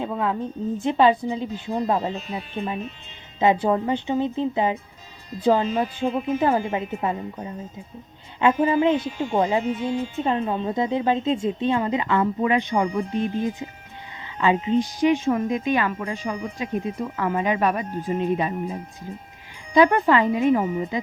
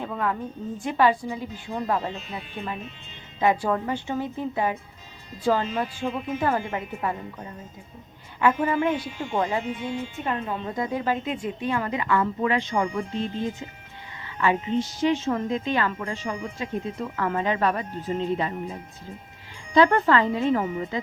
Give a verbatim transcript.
এবং আমি নিজে পার্সোনালি ভীষণ বাবা লোকনাথকে মানি। তার জন্মাষ্টমীর দিন তার জন্মোৎসবও কিন্তু আমাদের বাড়িতে পালন করা হয়ে থাকে। এখন আমরা এসে একটু গলা ভিজিয়ে নিচ্ছি, কারণ নম্রতাদের বাড়িতে যেতেই আমাদের আম পোড়ার শরবত দিয়ে দিয়েছে। আর গ্রীষ্মের সন্ধ্যেতেই আম পোড়ার শরবতটা খেতে তো আমার আর বাবার দুজনেরই দারুণ লাগছিল। তারপর ফাইনালি নম্রতা